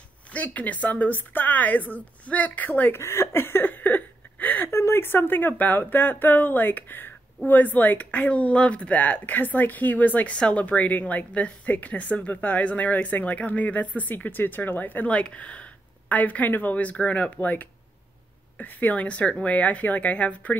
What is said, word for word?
thickness on those thighs, thick, like, and like something about that though, like, was like, I loved that, because like he was like celebrating like the thickness of the thighs, and they were like saying like, oh, maybe that's the secret to eternal life. And like, I've kind of always grown up like feeling a certain way. I feel like I have pretty